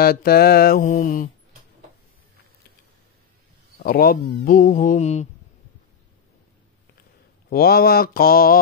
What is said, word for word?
آتاهم ربهم ووقاهم